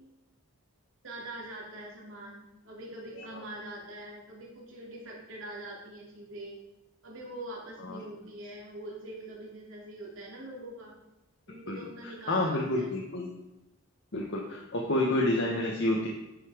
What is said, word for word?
ज्यादा आ जाता है सामान, कभी कभी कम आ जाता है, कभी कुछ डिफेक्टेड आ जाती हैं चीजें, कभी वो वापस नहीं हाँ होती है। होलसेल का बिजनेस ऐसे ही होता है ना लोगों का, वो तो अपना निकाल हाँ, लेते बिल्कुल, हैं। बिल्कुल, बिल्कुल और कोई-कोई डिज़ाइन ऐसी होती